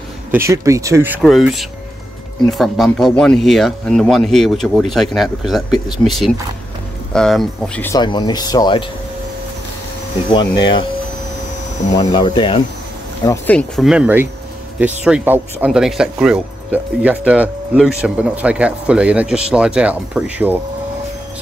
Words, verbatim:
There should be two screws in the front bumper, one here and the one here, which I've already taken out because that bit is missing. Um, obviously same on this side, there's one there and one lower down, and I think from memory there's three bolts underneath that grille that you have to loosen but not take out fully, and it just slides out, I'm pretty sure.